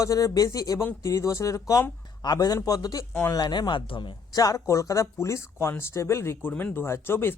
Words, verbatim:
বছরের বেশি এবং তিরিশ বছরের কম। আবেদন পদ্ধতি অনলাইনের মাধ্যমে। চার, কলকাতা পুলিশ কনস্টেবল রিক্রুটমেন্ট দু হাজার চব্বিশ